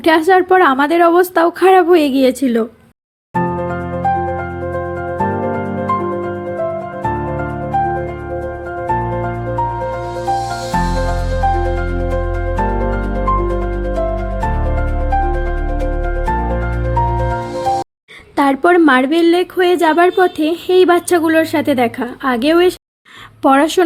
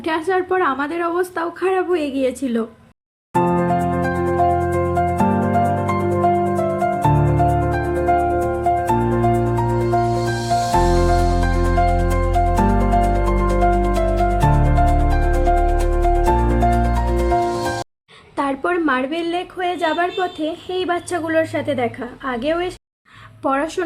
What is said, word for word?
উঠে আসার পর আমাদের অবস্থাও খারাপ হয়ে গিয়েছিল। তারপর মার্বেল লেক হয়ে যাবার পথে এই বাচ্চাগুলোর সাথে দেখা। আগেও এসে পড়াশোনা